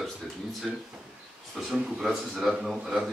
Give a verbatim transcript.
Sztywnicy w stosunku pracy z radną Rady